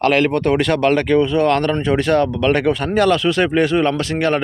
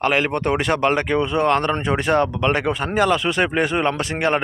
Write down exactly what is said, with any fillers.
అలా వెళ్ళిపోతే ఒడిశా బల్డా కేవ్స్, ఆంధ్ర నుంచి ఒడిశా బల్డా కేవ్స్ అన్నీ అలా సూసైడ్ ప్లేస్, లంబసింగి అలా